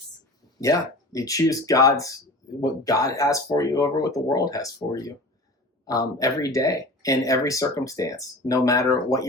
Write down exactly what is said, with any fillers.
Yeah, you choose God's, what God has for you over what the world has for you um, every day, in every circumstance, no matter what